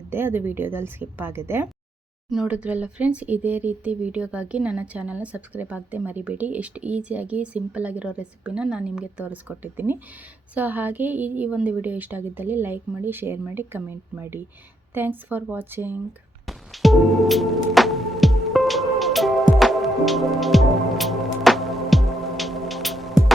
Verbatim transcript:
ಅದು ವಿಡಿಯೋದಲ್ಲಿ ಸ್ಕಿಪ್ ಆಗಿದೆ. ನೋಡಿದ್ರಲ್ಲ ಫ್ರೆಂಡ್ಸ್, ಇದೇ ರೀತಿ ವಿಡಿಯೋಗಾಗಿ ನನ್ನ ಚಾನಲ್ನ ಸಬ್ಸ್ಕ್ರೈಬ್ ಆಗದೆ ಮರಿಬೇಡಿ. ಎಷ್ಟು ಈಸಿಯಾಗಿ ಸಿಂಪಲ್ ಆಗಿರೋ ರೆಸಿಪಿನ ನಾನು ನಿಮಗೆ ತೋರಿಸ್ಕೊಟ್ಟಿದ್ದೀನಿ. ಸೊ ಹಾಗೆ ಈ ಒಂದು ವಿಡಿಯೋ ಇಷ್ಟ ಆಗಿದ್ದಲ್ಲಿ ಲೈಕ್ ಮಾಡಿ, ಶೇರ್ ಮಾಡಿ, ಕಮೆಂಟ್ ಮಾಡಿ. Thanks for watching.